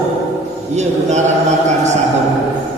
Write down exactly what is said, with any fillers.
Ieu udara makan sahur.